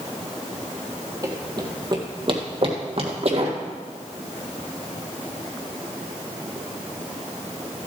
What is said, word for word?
(no speech)